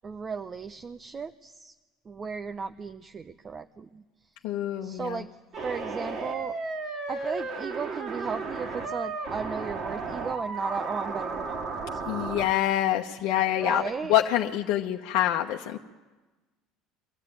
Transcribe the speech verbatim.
relationships where you're not being treated correctly. Ooh, so yeah. like for example, I feel like ego can be healthy if it's like a know your worth ego and not a oh I'm better than everyone else. Yes, yeah, yeah, yeah. Right? Like what kind of ego you have is important.